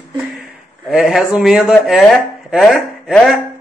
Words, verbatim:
É, resumindo, é, é, é...